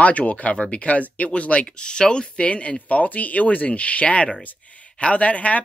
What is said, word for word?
module cover because it was like so thin and faulty, it was in shatters. How that happened?